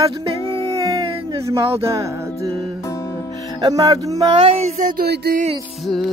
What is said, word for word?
de menos maldade, amar demais é doidice.